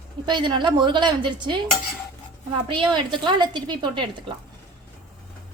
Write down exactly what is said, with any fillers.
இப்போ இது நல்லா முருகலாக வந்துருச்சு. நம்ம அப்படியே எடுத்துக்கலாம், இல்லை திருப்பி போட்டு எடுத்துக்கலாம்.